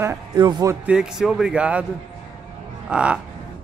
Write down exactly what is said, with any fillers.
eu vou ter que ser obrigado a